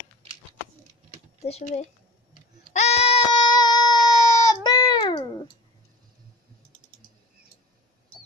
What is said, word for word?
Deixa eu ver. Ah, brrr.